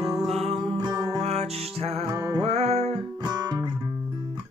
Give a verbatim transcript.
along the watchtower.